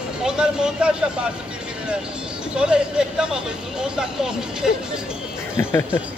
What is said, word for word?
Onları montaj yaparsın birbirine. Sonra reklam alırsın on dakika olmuş.